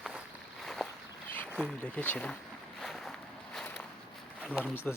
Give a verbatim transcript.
Şöyle geçelim. Aralarımızda